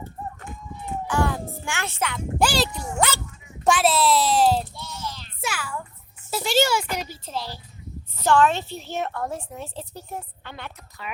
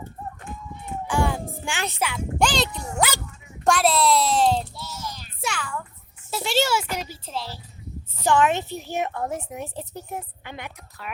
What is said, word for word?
um, smash that big like button. Yeah. So, the video is going to be today. Sorry if you hear all this noise. It's because I'm at the park.